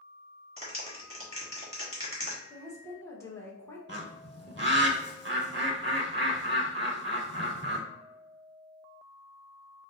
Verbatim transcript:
There has been no delay, quite.